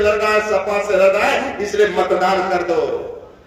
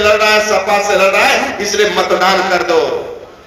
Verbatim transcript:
लड़ रहा है, सपा से लड़ रहा है, इसलिए मतदान कर दो।